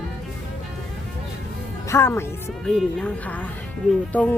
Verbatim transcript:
ผ้าไหมสุรินทร์นะคะอยู่ตรง